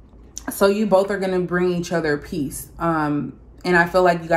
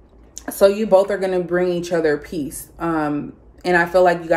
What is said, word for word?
So you both are going to bring each other peace. Um, and I feel like you guys